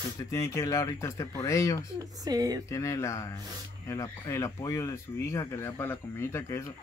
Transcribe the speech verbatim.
Usted tiene que hablar ahorita usted por ellos. Sí. Tiene la, el, el apoyo de su hija que le da para la comidita, que eso